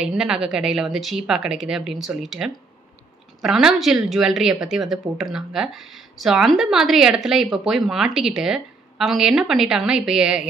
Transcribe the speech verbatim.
இந்த நகை கடையில் வந்து சீப்பாக கிடைக்குது அப்படின்னு சொல்லிட்டு பிரணவ் ஜில் ஜுவல்லரியை பற்றி வந்து போட்டிருந்தாங்க. ஸோ அந்த மாதிரி இடத்துல இப்போ போய் மாட்டிக்கிட்டு அவங்க என்ன பண்ணிட்டாங்கன்னா இப்போ